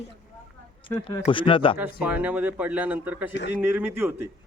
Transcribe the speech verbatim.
उष्णता पाण्यामध्ये पडल्यानंतर कशी जी निर्मिती होते